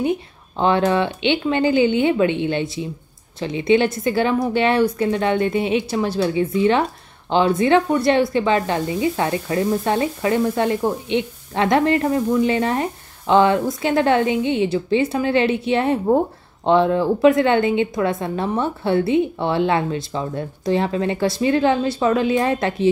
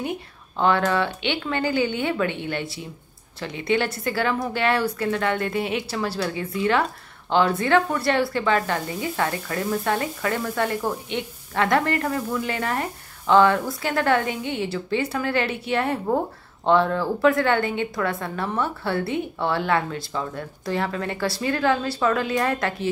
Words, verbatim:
और एक मैंने ले ली है बड़ी इलायची। चलिए तेल अच्छे से गर्म हो गया है, उसके अंदर डाल देते हैं एक चम्मच भर के ज़ीरा, और ज़ीरा फूट जाए उसके बाद डाल देंगे सारे खड़े मसाले। खड़े मसाले को एक आधा मिनट हमें भून लेना है, और उसके अंदर डाल देंगे ये जो पेस्ट हमने रेडी किया है वो, और ऊपर से डाल देंगे थोड़ा सा नमक, हल्दी और लाल मिर्च पाउडर। तो यहाँ पे मैंने कश्मीरी लाल मिर्च पाउडर लिया है ताकि ये